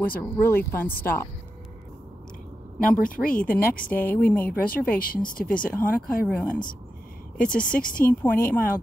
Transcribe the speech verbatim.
was a really fun stop. Number three, the next day we made reservations to visit Honokai Ruins. It's a sixteen point eight mile